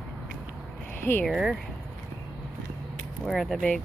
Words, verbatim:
here where the big